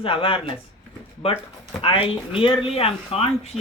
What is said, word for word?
awareness, but I merely am conscious